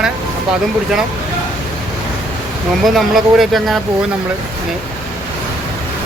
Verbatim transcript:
അപ്പോൾ അതും പിടിക്കണം. മുമ്പ് നമ്മളൊക്കെ കൂടെ അങ്ങനെ പോകും നമ്മൾ.